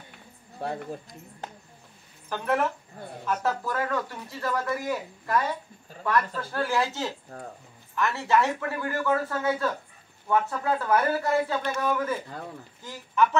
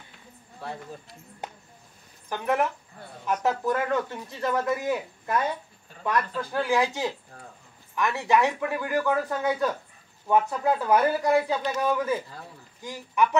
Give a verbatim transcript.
पाच गोष्टी समजलं? आता पोरांनो तुमची जबाबदारी आहे काय, पाच प्रश्न लिहायचे आणि जाहीरपणे व्हिडिओ काढून सांगायचं, व्हॉट्सअपला व्हायरल करायचे आपल्या गावामध्ये की आपण